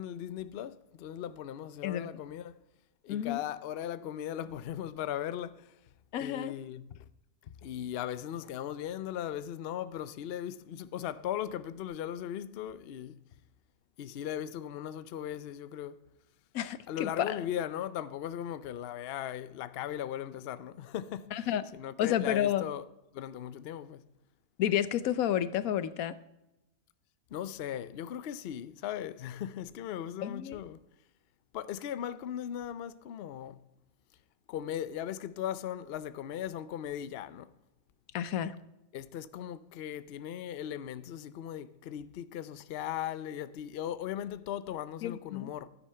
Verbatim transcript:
en el Disney Plus, entonces la ponemos a hacer la comida. Y uh-huh. cada hora de la comida la ponemos para verla. Y, y a veces nos quedamos viéndola, a veces no, pero sí la he visto. O sea, todos los capítulos ya los he visto y, y sí la he visto como unas ocho veces, yo creo. A lo largo padre. de mi vida, ¿no? Tampoco es como que la vea, y la acabe y la vuelva a empezar, ¿no? Sino que o sea, la pero... he visto durante mucho tiempo, pues. ¿Dirías que es tu favorita, favorita? No sé, yo creo que sí, ¿sabes? Es que me gusta mucho. Es que Malcolm no es nada más como comedia. Ya ves que todas son, las de comedia son comedia y ya, ¿no? Ajá. Esta es como que tiene elementos así como de crítica social y a ti. Obviamente todo tomándoselo con humor.